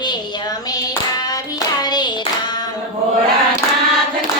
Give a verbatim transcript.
અમે આવ્યા રે રામ ભોળાનાથ